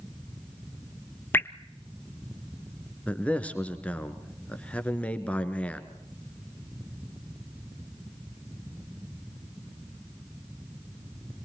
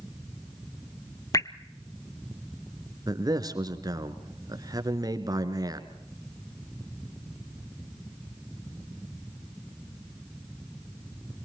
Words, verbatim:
But this was a dome of heaven made by man.